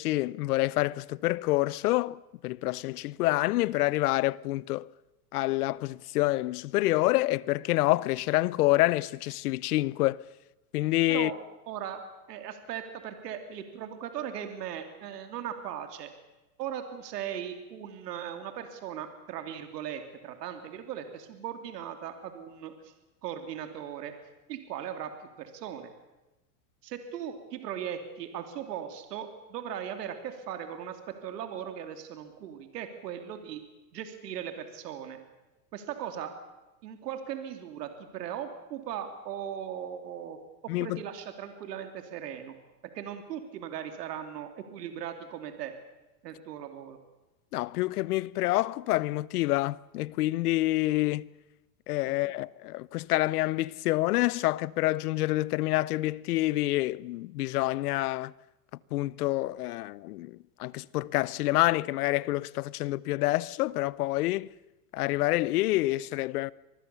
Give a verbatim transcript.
sì, vorrei fare questo percorso per i prossimi cinque anni per arrivare appunto alla posizione superiore e perché no crescere ancora nei successivi cinque. Quindi no, ora eh, aspetta, perché il provocatore che è in me eh, non ha pace. Ora tu sei un, una persona, tra virgolette, tra tante virgolette, subordinata ad un coordinatore, il quale avrà più persone. Se tu ti proietti al suo posto, dovrai avere a che fare con un aspetto del lavoro che adesso non curi, che è quello di gestire le persone. Questa cosa in qualche misura ti preoccupa o, oppure Mi... ti lascia tranquillamente sereno? Perché non tutti magari saranno equilibrati come te nel tuo lavoro. No, più che mi preoccupa, mi motiva e quindi... Eh, questa è la mia ambizione. So che per raggiungere determinati obiettivi bisogna appunto eh, anche sporcarsi le mani, che magari è quello che sto facendo più adesso, però poi arrivare lì sarebbe